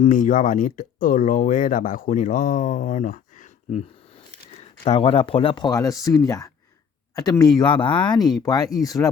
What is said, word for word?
มีอยู่บานี้เออโลเวดาบาคูนี่ล้อเนาะอืมแต่ว่าพอแล้วพอกันแล้วซื่นอย่าอาจจะมีอยู่บานี่ปว่าอิสรา